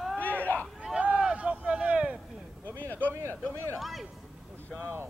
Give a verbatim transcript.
Vira! É, João Felipe! Domina, domina, domina! No chão.